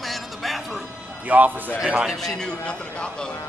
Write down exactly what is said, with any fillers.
man in the bathroom. The officer behind. And she knew nothing about the